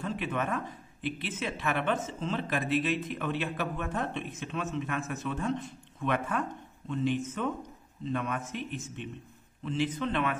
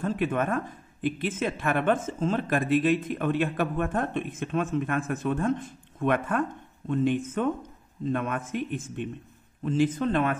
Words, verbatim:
संशोधन के द्वारा इक्कीस से अठारह वर्ष उम्र कर दी गई थी। और यह कब हुआ था? तो इकसठवां संविधान संशोधन हुआ था उन्नीस सौ नवासी ईस्वी में। उन्नीस सौ नवासी